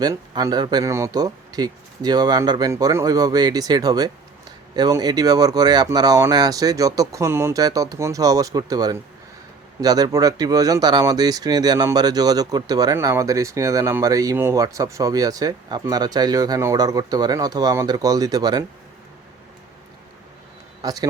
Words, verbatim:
আন্ডারপ্যান্টের মতো ঠিক যেভাবে আন্ডারপ্যান্ট পরেন ওইভাবে এটি সেট হবে এবং এটি ব্যবহার করে আপনারা অনায়াসে যতক্ষণ মন চায় ততক্ষণ সহবাস করতে পারেন। যাদের প্রোডাক্টটি প্রয়োজন তারা আমাদের স্ক্রিনে দেওয়া নাম্বারে যোগাযোগ করতে পারেন। আমাদের স্ক্রিনে দেওয়া নাম্বারে ইমো, হোয়াটসঅ্যাপ সবই আছে, আপনারা চাইলেও এখানে অর্ডার করতে পারেন অথবা আমাদের কল দিতে পারেন। আজকের